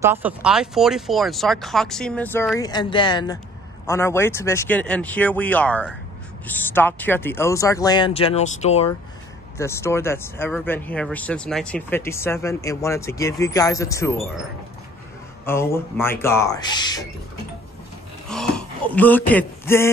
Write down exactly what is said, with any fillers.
off of I forty-four in Sarcoxie, Missouri, and then on our way to Michigan, and here we are. Just stopped here at the Ozark Land General Store, the store that's ever been here ever since nineteen fifty-seven, and wanted to give you guys a tour. Oh my gosh. Look at this.